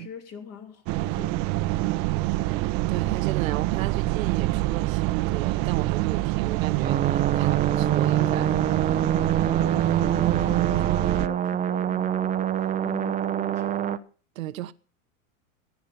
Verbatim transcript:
是循环了。对他这个人，我看他最近也出了新歌，但我还没有听，我感觉还不错，应该。对，就